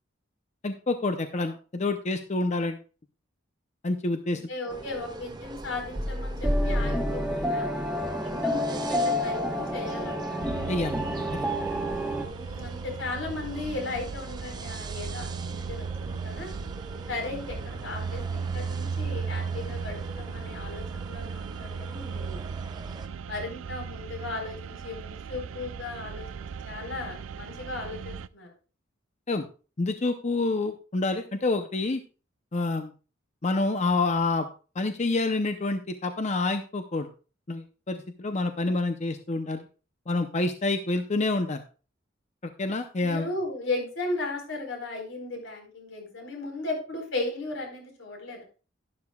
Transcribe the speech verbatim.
తగ్గిపోకూడదు ఎక్కడాను. ఏదో ఒకటి చేస్తూ ఉండాలని మంచి ఉద్దేశం. అంటే ఓకే. ఒక విజయం సాధించామని చెప్పి ఆగిపోకుండా ఇంకా ముందుకెళ్ళే ప్రయత్నం చేయాలంటారు. చెయ్యాలి. అది. హ్మ్. అంటే చాలామంది ఇలా అయితే ఉంటారండి. ఆహ్, ఏదో ఆపర్చునిటీ వచ్చింది కదా! సరే ఇంకెక్కడ ఆపేసి ఇక్కడి నుంచి హ్యాపీగా గడుపుదామనే ఆలోచనలోనే ఉంటారు కానీ, మీరు మరింత ముందుగా ఆలోచించి, ముందు చూపుగా ఆలోచించి చాలా మంచిగా ఆలోచిస్తున్నారు. అంటే ముందు చూపు ఉండాలి. అంటే ఒకటి ఆహ్, మనం ఆహ్, ఆ పని చెయ్యాలనేటువంటి తపన ఆగిపోకూడదు. మనం ఎట్టి పరిస్థితిలో మన పని మనం చేస్తూ ఉండాలి. మనం పై స్థాయికి వెళ్తూనే ఉండాలి. ఎక్కడికైనా యాహ్! మీరు ఎగ్జామ్ రాసారు గదా! అయ్యింది బ్యాంకింగ్ ఎగ్జామ్. మీ ముందెప్పుడు ఫెయిల్యూర్ అనేది చూడలేదా?